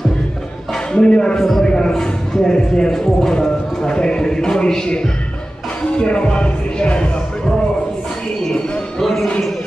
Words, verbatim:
Мы двенадцать приказ снять снег с ухода, опять-таки двоечки. Первый раз встречается про и синий, против